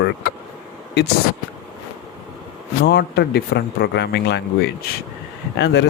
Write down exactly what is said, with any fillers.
work. It's not a different programming language, and there